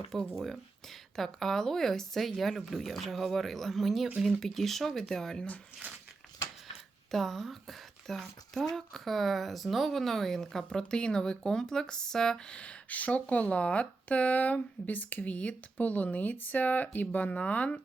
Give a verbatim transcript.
липовою. Так, а алоє ось цей я люблю, я вже говорила. Мені він підійшов ідеально. Так, так, так. Знову новинка. Протеїновий комплекс, шоколад, бісквіт, полуниця і банан.